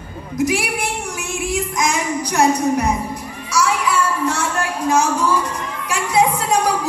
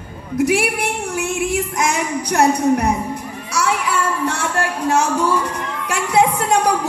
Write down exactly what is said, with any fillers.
Good evening, ladies and gentlemen. I am Nadak Nabu, contestant number one.